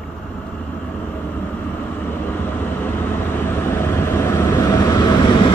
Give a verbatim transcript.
(no speech)